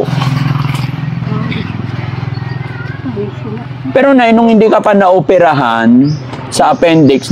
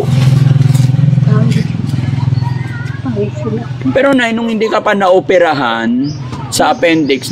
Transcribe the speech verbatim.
Pero Nay, nung hindi ka pa naoperahan sa appendix,